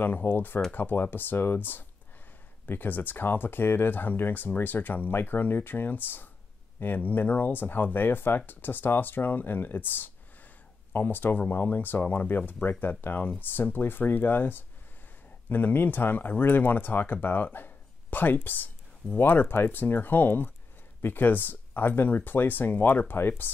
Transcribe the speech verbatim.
on hold for a couple episodes because it's complicated. I'm doing some research on micronutrients and minerals and how they affect testosterone, and it's almost overwhelming, so I want to be able to break that down simply for you guys. And in the meantime, I really want to talk about pipes, water pipes in your home, because I've been replacing water pipes